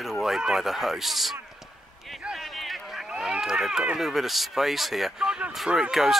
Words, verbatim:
away by the hosts. And uh, they've got a little bit of space here. Through it goes